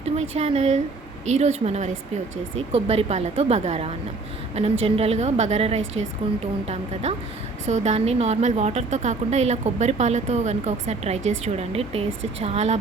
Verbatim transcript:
To my channel. ఈరోజు మన recipe వచ్చేసి కొబ్బరి పాలతో బగారా అన్నం. మనం జనరల్గా బగారా రైస్ చేసుకుంటూ ఉంటాం కదా, సో దాన్ని నార్మల్ వాటర్తో కాకుండా ఇలా కొబ్బరి పాలతో కనుక ఒకసారి ట్రై చేసి చూడండి. టేస్ట్ చాలా